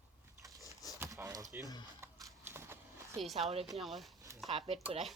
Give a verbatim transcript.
ขายเขากินสี่เช้าเลยพี่น้องเลยขาเป็ดไปเลย